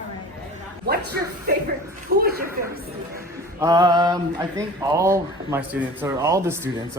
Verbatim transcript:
What's your favorite? Who is your favorite student? Um, I think all my students, or all the students.